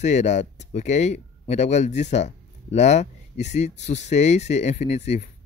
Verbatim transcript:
say that, okay? On t'a pral dire ça. Là, ici, sous say, c'est infinitif